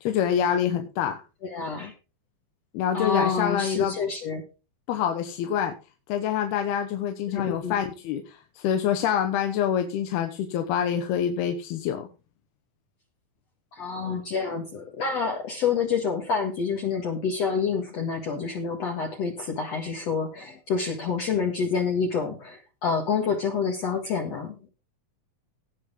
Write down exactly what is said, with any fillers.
就觉得压力很大。对啊。然后就染上了一个不好的习惯，再加上大家就会经常有饭局，嗯、所以说下完班之后，我也经常去酒吧里喝一杯啤酒。哦，这样子。那说的这种饭局，就是那种必须要应付的那种，就是没有办法推辞的，还是说就是同事们之间的一种呃工作之后的消遣呢？